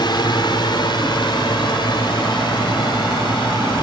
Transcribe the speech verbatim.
(no speech)